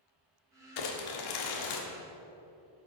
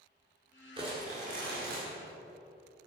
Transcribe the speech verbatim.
(no speech)